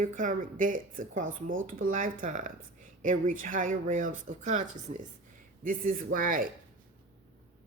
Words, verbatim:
your karmic debts across multiple lifetimes and reach higher realms of consciousness. This is why